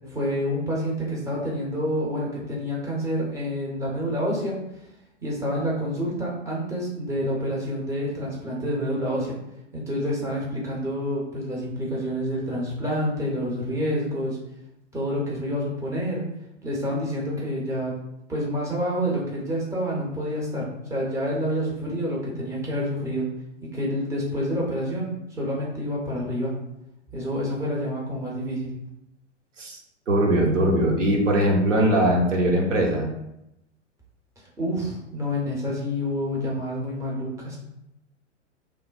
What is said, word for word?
Fue un paciente que estaba teniendo, bueno, que tenía cáncer en la médula ósea y estaba en la consulta antes de la operación del trasplante de médula ósea. Entonces le estaban explicando pues las implicaciones del trasplante, los riesgos, todo lo que eso iba a suponer. Le estaban diciendo que ya pues más abajo de lo que él ya estaba no podía estar. O sea, ya él había sufrido lo que tenía que haber sufrido y que él después de la operación solamente iba para arriba. Eso, eso fue la llamada como más difícil. Turbio, turbio. Y por ejemplo, en la anterior empresa, Uf, no, en esa sí hubo llamadas muy malucas.